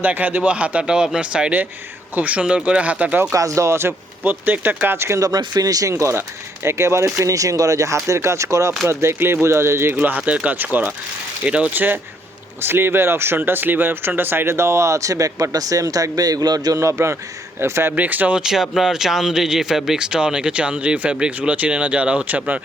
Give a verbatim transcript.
দেখা দেব হাতাটাও আপনার সাইডে খুব সুন্দর করে হাতাটাও কাজ দেওয়া আছে, প্রত্যেকটা কাজ কিন্তু আপনার ফিনিশিং করা, একেবারে ফিনিশিং করা, যে হাতের কাজ করা আপনার দেখলেই বোঝা যায় যে এগুলো হাতের কাজ করা। এটা হচ্ছে স্লিভের অপশনটা, স্লিভের অপশনটা সাইডে দেওয়া আছে, ব্যাকপার্টটা সেম থাকবে। এগুলোর জন্য আপনার ফ্যাব্রিক্সটা হচ্ছে আপনার চান্দ্রি, যে ফ্যাব্রিক্সটা অনেকে চান্দ্রি ফ্যাব্রিক্সগুলো চেনে না যারা, হচ্ছে আপনার